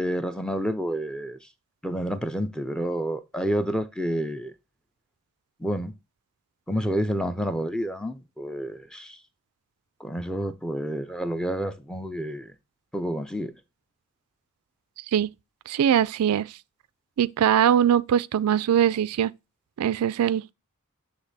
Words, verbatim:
razonable, pues lo tendrán presente, pero hay otros que, bueno, como eso que dicen la manzana podrida, ¿no? Pues con eso, pues hagas lo que hagas, supongo que poco consigues. Sí, sí, así es. Y cada uno pues toma su decisión. Ese es el,